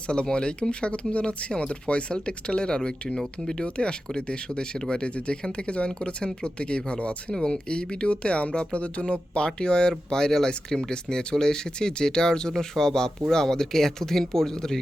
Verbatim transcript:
আসসালামু আলাইকুম, স্বাগতম জানাচ্ছি আমাদের ফয়সাল টেক্সটাইলের আরও একটি নতুন ভিডিওতে। আশা করি দেশ ও দেশের বাইরে যে যেখান থেকে জয়েন করেছেন প্রত্যেকেই ভালো আছেন। এবং এই ভিডিওতে আমরা আপনাদের জন্য party wear viral ice cream dress নিয়ে চলে এসেছি, যেটার জন্য সব আপুরা আমাদেরকে এতদিন পর্যন্ত